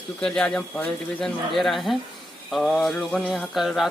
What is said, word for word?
क्योंकि आज हम फॉरेस्ट डिवीजन मुंगेर आए हैं और लोगों ने यहाँ कल रात